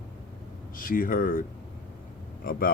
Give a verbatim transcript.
she heard about